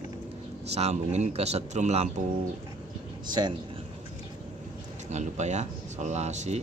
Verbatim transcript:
sambungin ke setrum lampu sen. Jangan lupa ya, solasi.